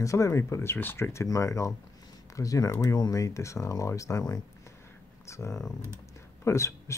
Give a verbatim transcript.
So let me put this restricted mode on, because you know we all need this in our lives, don't we? It's, um, put a